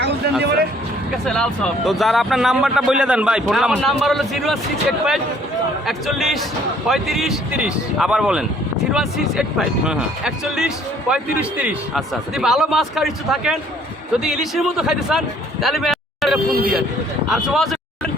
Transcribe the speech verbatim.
তো যার আপনার নাম্বারটা বলে দেন ভাই। ফোন নাম্বার হলো zero one six eight five একচল্লিশ পঁয়ত্রিশ তিরিশ। আবার বলেন zero one six eight five একচল্লিশ পঁয়ত্রিশ তিরিশ। আচ্ছা যদি ভালো মাছ খাওয়ার ইচ্ছু থাকেন, যদি ইলিশের মতো খাইতে চান তাহলে ফোন দিয়ে আর